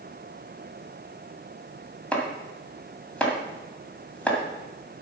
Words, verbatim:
(no speech)